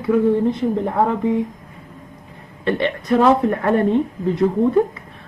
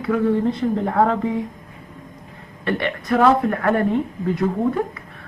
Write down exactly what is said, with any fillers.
recognition بالعربي الاعتراف العلني بجهودك